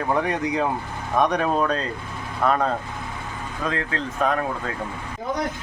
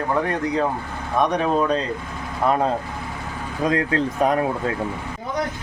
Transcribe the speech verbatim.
വളരെയധികം ആദരവോടെ ആണ് ഹൃദയത്തിൽ സ്ഥാനം കൊടുത്തേക്കുന്നത്.